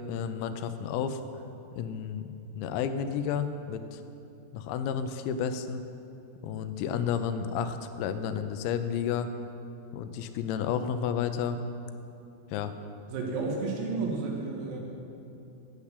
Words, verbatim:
äh, Mannschaften auf in eine eigene Liga mit noch anderen vier Besten und die anderen acht bleiben dann in derselben Liga und die spielen dann auch nochmal weiter. Ja. Seid ihr aufgestiegen oder seid ihr?